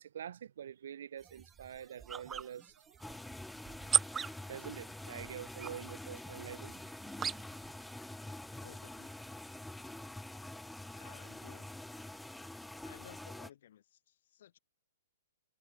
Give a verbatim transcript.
It's a classic, but it really does inspire that wanderlust president, idea of the world with legacy. Alchemist. Such